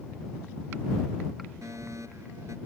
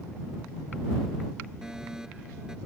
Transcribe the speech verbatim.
(no speech)